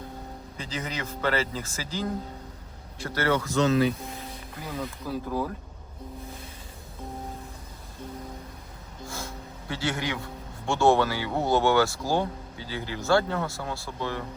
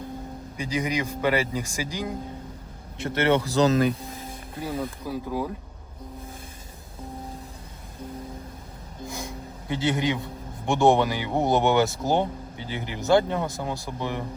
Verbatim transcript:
підігрів передніх сидінь, чотирьохзонний клімат-контроль, підігрів вбудований у лобове скло, підігрів заднього, само собою.